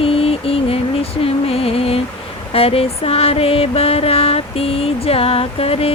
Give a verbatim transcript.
English में, अरे सारे बराती जाकर